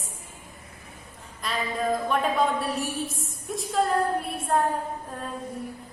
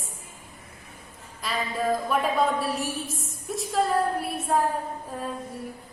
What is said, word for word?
And uh, what about the leaves? Which color leaves are uh,